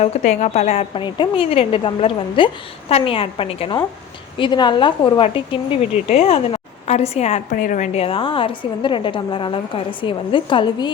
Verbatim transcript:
அளவுக்கு தேங்காய் பால் ஆட் பண்ணிவிட்டு மீதி ரெண்டு டம்ளர் வந்து தண்ணி ஆட் பண்ணிக்கணும். இது நல்லா ஒரு வாட்டி கிண்டி விட்டுட்டு அது அரிசியை ஆட் பண்ணிட வேண்டியதான். அரிசி வந்து ரெண்டு டம்ளர் அளவுக்கு அரிசியை வந்து கழுவி